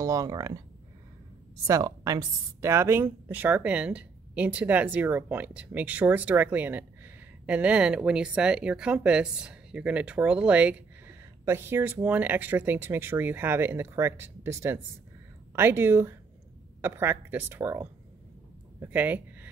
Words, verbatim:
the long run. So I'm stabbing the sharp end into that zero point. Make sure it's directly in it. And then when you set your compass, you're going to twirl the leg. But here's one extra thing to make sure you have it in the correct distance. I do a practice twirl. Okay?